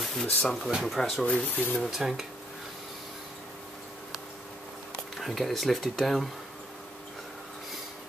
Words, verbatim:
in the sump of the compressor or even in the tank, and get this lifted down.